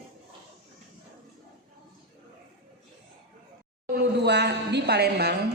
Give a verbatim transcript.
dua di Palembang